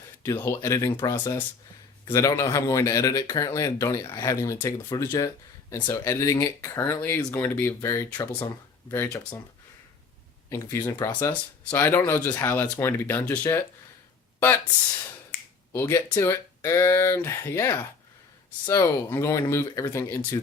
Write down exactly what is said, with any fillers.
do the whole editing process, because I don't know how I'm going to edit it currently. I don't. I haven't even taken the footage yet, and so editing it currently is going to be a very troublesome, very troublesome, and confusing process. So I don't know just how that's going to be done just yet, but we'll get to it. And yeah, so I'm going to move everything into